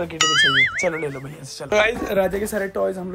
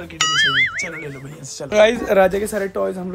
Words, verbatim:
Kit में चाहिए, चलो ले लो भैया। चलो गाइस, राजा के सारे टॉयज हम